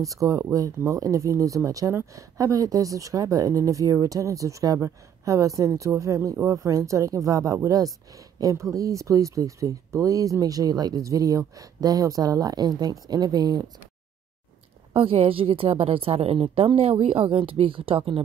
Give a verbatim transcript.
Score with Mo. And if you're new to my channel, how about hit that subscribe button? And if you're a returning subscriber, how about send it to a family or a friend so they can vibe out with us? And please, please, please, please, please make sure you like this video. That helps out a lot, and thanks in advance. Okay, as you can tell by the title and the thumbnail, we are going to be talking about